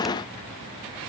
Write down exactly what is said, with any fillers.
(no speech)